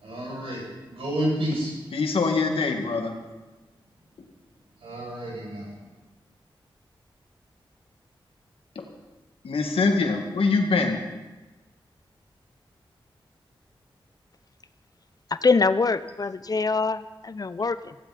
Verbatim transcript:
All right. Go in peace. Peace on your day, brother. All righty now. Miss Cynthia, where you been? I've been at work, Brother J R. I've been working.